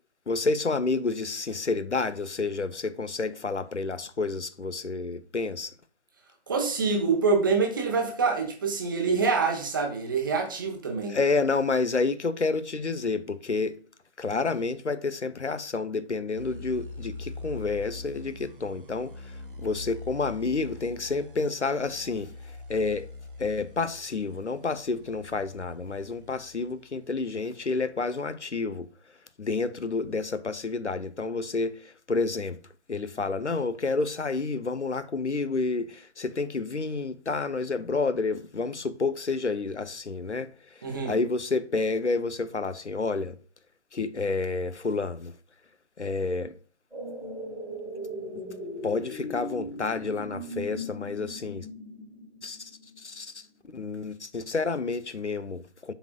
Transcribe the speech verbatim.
Vocês são amigos de sinceridade, ou seja, você consegue falar pra ele as coisas que você pensa? Consigo, o problema é que ele vai ficar, é, tipo assim, ele reage, sabe? Ele é reativo também. É, não, mas aí que eu quero te dizer, porque claramente vai ter sempre reação, dependendo de, de que conversa e de que tom. Então, você como amigo tem que sempre pensar assim, é, é passivo, não passivo que não faz nada, mas um passivo que é inteligente, ele é quase um ativo dentro do- dessa passividade. Então você, por exemplo, ele fala, não, eu quero sair, vamos lá comigo e você tem que vir, tá, nós é brother, vamos supor que seja i- assim, né? Aí Uhum. você pega e você fala assim, olha, que é, fulano, pode ficar à vontade lá na festa, mas assim, hum, sinceramente mesmo,